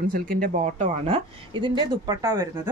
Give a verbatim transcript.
സിൽക്കിന്റെ ബോട്ടമാണ്. ഇതിന്റെ ദുപ്പട്ട വരുന്നത്